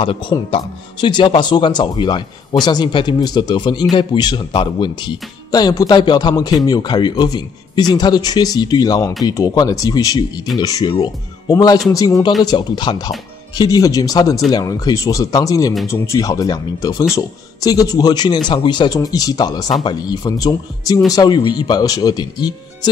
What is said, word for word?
他的空档，所以只要把手感找回来，我相信 Patty Mills 的得分应该不会是很大的问题。但也不代表他们可以没有 Kyrie Irving， 毕竟他的缺席对于篮网队夺冠的机会是有一定的削弱。我们来从进攻端的角度探讨。K D 和 James Harden 这两人可以说是当今联盟中最好的两名得分手。这个组合去年常规赛中一起打了三百零一分钟，进攻效率为 一百二十二点一。